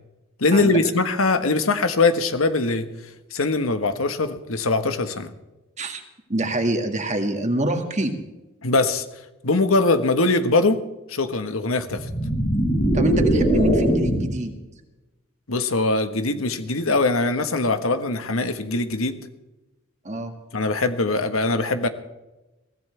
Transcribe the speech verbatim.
لان اللي عندك. بيسمعها اللي بيسمعها شويه الشباب اللي سن من اربعتاشر ل سبعتاشر سنه. دي حقيقة، دي حقيقة، المراهقين. بس بمجرد ما دول يكبروا شكرا الاغنيه اختفت. طب انت بتحب مين في الجيل الجديد؟ بص، هو الجديد مش الجديد قوي يعني, يعني مثلا لو اعتبرنا ان حماقي في الجيل الجديد، اه. انا بحب بقى انا بحب